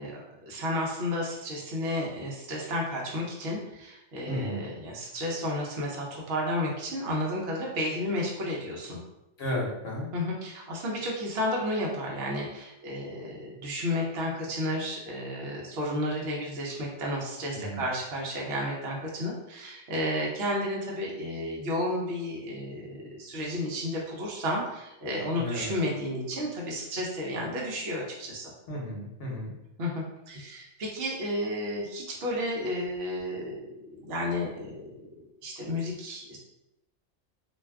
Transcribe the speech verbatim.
Eee, sen aslında stresini, eee, stresten kaçmak için, Hı hı. eee, ya, stres sonrası mesela toparlanmak için anladığım kadarıyla beynini meşgul ediyorsun. Evet. Hı hı. Hı hı. Aslında birçok insan da bunu yapar. Yani, eee, düşünmekten kaçınır, eee, sorunlarıyla yüzleşmekten, o Hı stresle hı. karşı karşıya gelmekten kaçınıp, eee, kendini tabii, eee, yoğun bir, eee, sürecin içinde bulursan, eee, onu Evet. düşünmediğin için tabii stres seviyen de düşüyor açıkçası. Hı hı. Hı hı. Hı hı. Peki, eee, hiç böyle, eee, yani, eee, işte, müzik